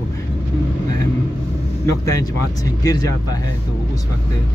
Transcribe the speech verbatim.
नॉकताइन जमात से गिर जाता है तो उस वक्त